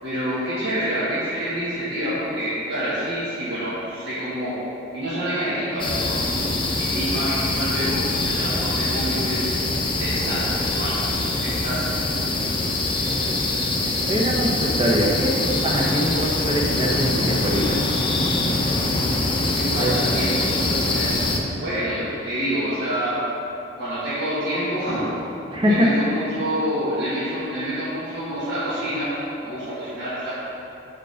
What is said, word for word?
Pero qué chévere, la verdad, excelente iniciativa, porque claro, así sí, bueno, sé cómo, y no solo en Arequipa, sino en Lima, en mismo el Perú, funciona el transporte público, es interesante, pues son extras. Hay una consulta de aquí. Ajá, ¿quién es un presidente de mi favorita? ¿Qué pasatiempos puedo tener? Bueno, te digo, o sea, cuando tengo tiempo, le meto mucho, le meto, le meto mucho, o sea, cocina, me gusta cocinar, o sea,